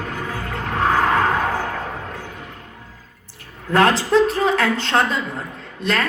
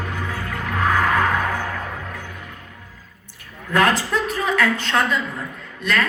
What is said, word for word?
Rajpatra and Shadowar land